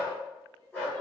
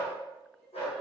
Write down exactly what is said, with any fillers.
(no speech)